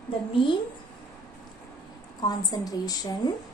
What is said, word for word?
the mean concentration